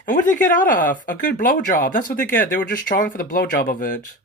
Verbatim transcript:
And what did they get out of? A good blowjob. That's what they get. They were just trying for the blowjob of it.